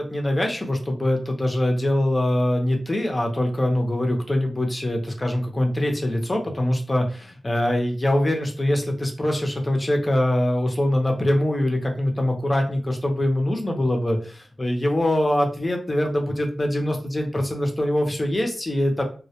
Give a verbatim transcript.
ненавязчиво, чтобы это даже делала не ты, а только, ну, говорю, кто-нибудь, э, так скажем, какое-нибудь третье лицо, потому что э, я уверен, что если ты спросишь этого человека условно напрямую или как-нибудь там аккуратненько, что бы ему нужно было бы, э, его ответ, наверное, будет на девяносто девять процентов, что у него все есть, и это